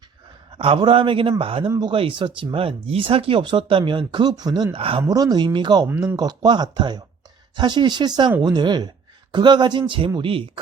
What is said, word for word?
아브라함에게는 많은 부가 있었지만 이삭이 없었다면 그 부는 아무런 의미가 없는 것과 같아요. 사실 실상 오늘 그가 가진 재물이